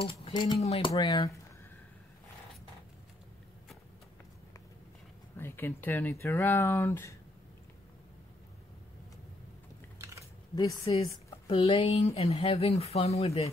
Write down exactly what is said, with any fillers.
cleaning my brayer, I can turn it around. This is playing and having fun with it.